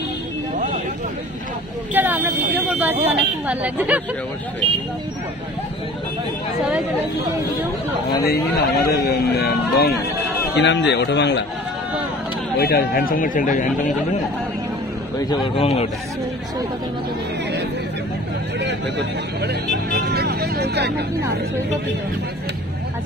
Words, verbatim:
চলো আমরা ভিডিও করবো আজকে, অনেক খুব ভালো লাগছে। অবশ্যই সবাই চলে এসেছে ভিডিও। আমাদের এই না আমাদের বং কি নাম যে ওঠো বাংলা, ওইটা হ্যান্ডসাম ছেলেটা, হ্যান্ডসাম ছেলে না ওই যে ওঠো বাংলা, ওটা সৈকতের মতো